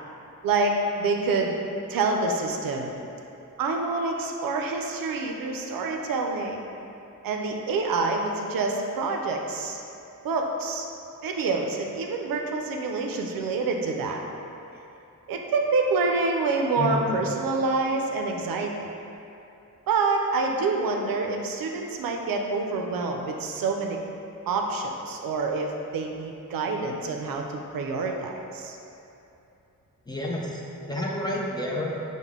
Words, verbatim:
Like they could tell the system, I want to explore history through storytelling. And the A I would suggest projects, books, videos, and even virtual simulations related to that. It can make learning way more personalized and exciting. But I do wonder if students might get overwhelmed with so many options or if they need guidance on how to prioritize. Yes, that right there